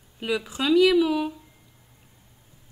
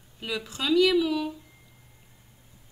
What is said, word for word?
Le premier mot.